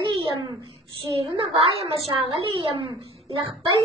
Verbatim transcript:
شعرونه وایم ښاغلی یم له خپل